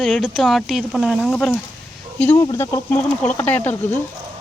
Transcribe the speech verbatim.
எடுத்து ஆட்டி இது பண்ண வேணாம். அங்கே பாருங்கள், இதுவும் இப்படி தான் கொழுக்கு முழுக்குன்னு கொழுக்கட்டையாட்டம் இருக்குது.